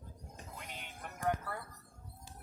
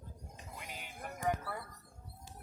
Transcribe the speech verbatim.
We need some direct crew.